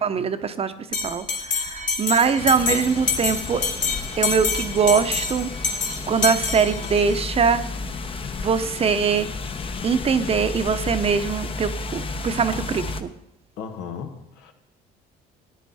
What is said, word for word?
família do personagem principal. Mas ao mesmo tempo eu meio que gosto quando a série deixa você entender e você mesmo ter o pensamento crítico. Aham.